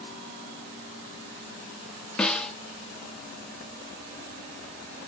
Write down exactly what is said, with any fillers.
(no speech)